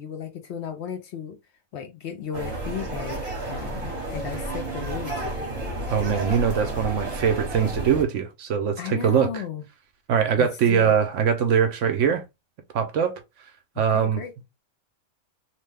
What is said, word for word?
you would like it to, and I wanted to like get your feedback um, and dissect the lyrics. Oh man, you know that's one of my favorite things to do with you. So let's I take know. a look. All right, I got let's the uh, I got the lyrics right here. It popped up. Um, oh, great.